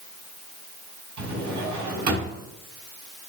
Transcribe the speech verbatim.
(no speech)